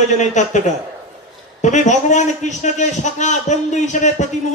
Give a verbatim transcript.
প্রয়োজন এই তত্ত্বটা। তুমি ভগবান কৃষ্ণকে সখা বন্ধু হিসেবে প্রতি